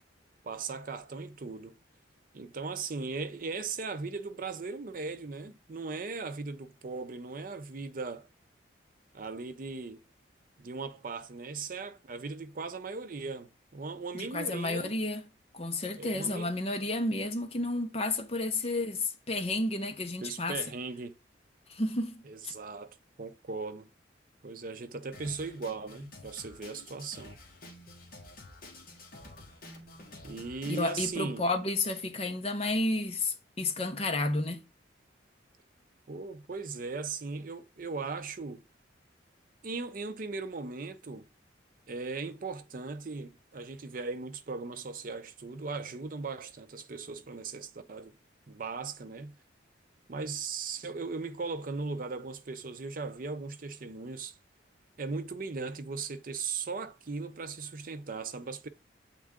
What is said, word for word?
Passar cartão em tudo. Então, assim, é- essa é a vida do brasileiro médio, né? Não é a vida do pobre, não é a vida ali de, de uma parte, né? Essa é a, a vida de quase a maioria. Uma, uma De quase a minoria, maioria, com é uma, certeza. Uma mi- minoria mesmo que não passa por esses perrengues, né, que a gente esse passa. perrengue. Exato, concordo. Pois é, a gente até pensou igual, né? Pra você ver a situação. E, E, ó, e pro assim, pobre isso fica ainda mais escancarado, né? pô, pois é, assim, eu, eu acho, em, um- em um primeiro momento, é importante, a gente vê aí muitos programas sociais, tudo, ajudam bastante as pessoas para necessidade básica, né? Mas eu, eu, eu me colocando no lugar de algumas pessoas, e eu já vi alguns testemunhos, é muito humilhante você ter só aquilo para se sustentar, sabe?